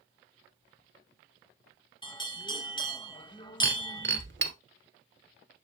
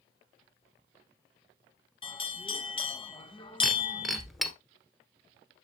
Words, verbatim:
(no speech)